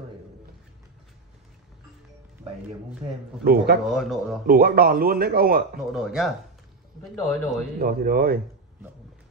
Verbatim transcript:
bảy điểm không thêm. Đủ các rồi, nộ rồi. Đủ các đòn luôn đấy các ông ạ. Nộ đổi nhá. Biết đổi đổi. Đổi thì đổi.